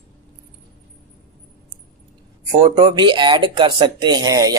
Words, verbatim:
Photo भी add कर सकते हैं।